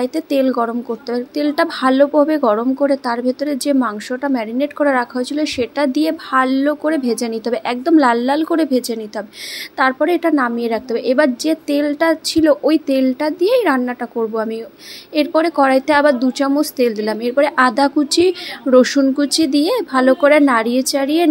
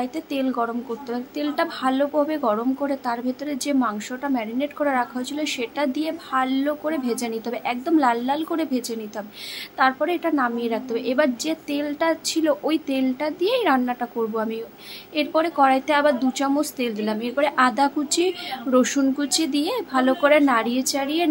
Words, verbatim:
এতে তেল গরম করতে হবে। তেলটা ভালোভাবে গরম করে তার ভেতরে যে মাংসটা ম্যারিনেট করে রাখা হয়েছিল সেটা দিয়ে ভালো করে ভেজে নিতে হবে, একদম লাল লাল করে ভেজে নিতে হবে। তারপরে এটা নামিয়ে রাখতে হবে। এবার যে তেলটা ছিল ওই তেলটা দিয়েই রান্নাটা করব আমি। এরপরে কড়াইতে আবার দু চামচ তেল দিলাম। এরপরে আদা কুচি রসুন কুচি দিয়ে ভালো করে নাড়িয়ে চাড়িয়ে